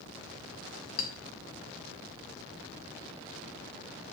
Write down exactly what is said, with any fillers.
(no speech)